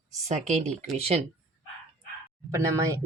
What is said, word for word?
second equation. இப்போ நம்ம